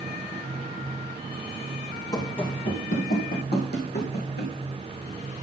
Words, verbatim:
(no speech)